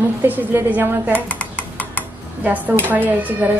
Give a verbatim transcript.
मग ते शिजले त्याच्यामुळे काय जास्त उकाळी यायची गरज